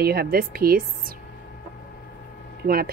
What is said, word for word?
You have this piece. You want to